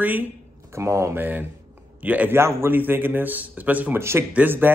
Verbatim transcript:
Come on, man. Yeah, if y'all really thinking this, especially from a chick this bad,